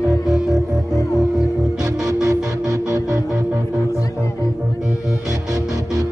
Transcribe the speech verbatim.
(no speech)